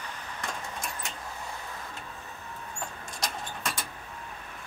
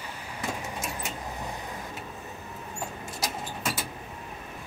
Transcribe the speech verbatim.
(no speech)